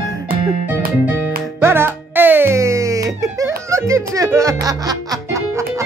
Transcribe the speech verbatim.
But, uh, hey, look at you.